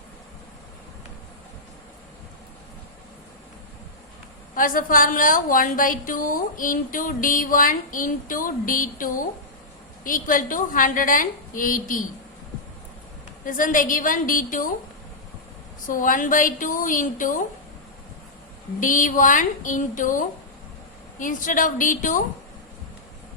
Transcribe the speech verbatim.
What's the formula? one by two into d one into d two equal to one hundred eighty. This one they given d two. So one by two into d one into, instead of d two,